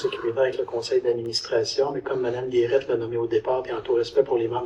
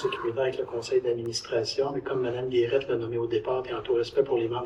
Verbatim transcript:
secrétaire avec le conseil d'administration, mais comme Mme Guérette l'a nommé au départ, puis en tout respect pour les membres